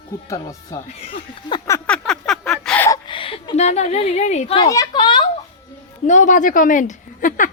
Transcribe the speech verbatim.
কুত্তার বাচ্চা না না রেডি রেডি কও নো বাজে কমেন্ট